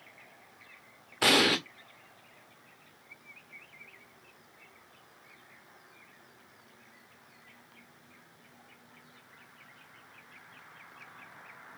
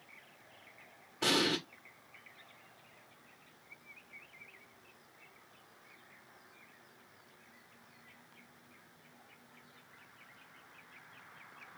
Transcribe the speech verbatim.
(no speech)